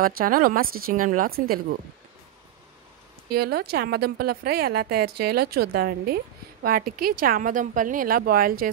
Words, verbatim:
Our channel Uma stitching and vlogs in Telugu. వీడియోలో చామదుంపల fry ఎలా తయారు చేయాలో చూద్దామండి. వాటికి చామదుంపల్ని ఇలా బాయిల్ చేసి